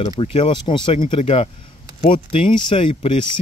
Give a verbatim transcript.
porque elas conseguem entregar potência e precisão